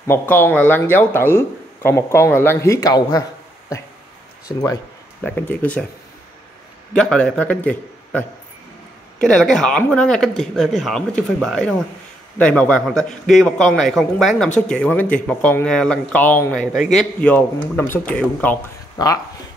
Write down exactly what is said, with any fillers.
Một con là lăng giáo tử, còn một con là lăng hí cầu ha. Đây, xin quay đây các anh chị cứ xem. Rất là đẹp ha các anh chị. Đây. Cái này là cái hõm của nó nha các anh chị. Đây là cái hõm nó chứ không phải bể đâu. Đây màu vàng hoàn tất. Ghi một con này không cũng bán năm sáu triệu ha các anh chị. Một con lăng con này để ghép vô cũng năm sáu triệu cũng còn. Đó.